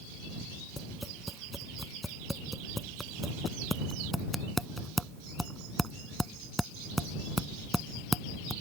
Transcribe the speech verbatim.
(no speech)